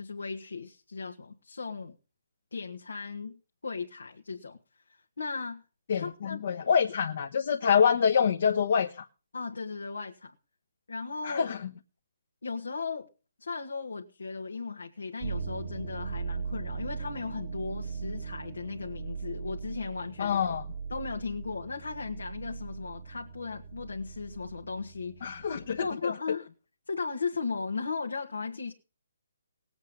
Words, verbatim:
就是 waitress， 这叫什么送点餐柜台这种。那点餐柜台外场啦，就是台湾的用语叫做外场。啊，对对对，外场。然后有时候虽然说我觉得我英文还可以，但有时候真的还蛮困扰，因为他们有很多食材的那个名字，我之前完全都没有听过。哦、那他可能讲那个什么什么，他不能不能吃什么什么东西，然后我就、呃、这到底是什么？然后我就要赶快记。